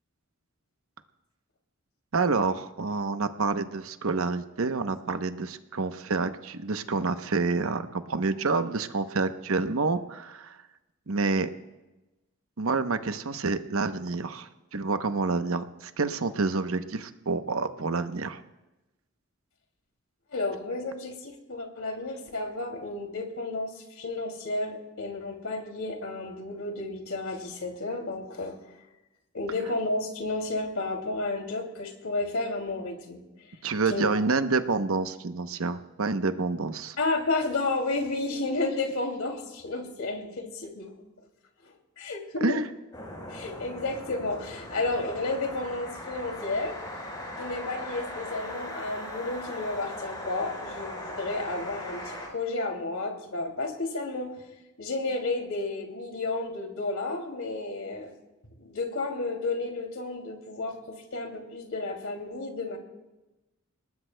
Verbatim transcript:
Alors, on a parlé de scolarité, on a parlé de ce qu'on fait actu- de ce qu'on a fait euh, comme premier job, de ce qu'on fait actuellement. Mais moi, ma question, c'est l'avenir. Tu le vois comment l'avenir? Quels sont tes objectifs pour, euh, pour l'avenir? Alors, mes objectifs pour l'avenir, c'est avoir une dépendance financière et non pas liée à un boulot de huit heures à dix-sept heures. Donc, euh, une dépendance financière par rapport à un job que je pourrais faire à mon rythme. Tu veux Qui dire une me- indépendance financière, pas une dépendance. Ah, pardon, oui, oui, une indépendance financière, effectivement. Exactement. Alors, une indépendance financière qui n'est pas liée spécialement à un boulot qui ne m'appartient pas. Je voudrais avoir un petit projet à moi qui va pas spécialement générer des millions de dollars, mais de quoi me donner le temps de pouvoir profiter un peu plus de la famille, de ma